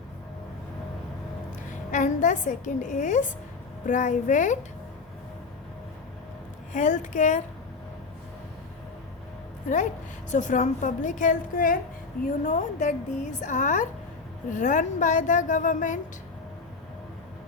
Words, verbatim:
And the second is private healthcare. Right? So from public healthcare, you know that these are run by the government.